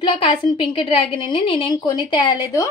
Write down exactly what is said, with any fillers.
లో కాసిన pink dragon అండి. నేనేం కొని తేలేదు.